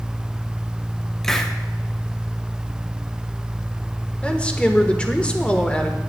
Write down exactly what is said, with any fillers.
And Skimmer the tree swallow added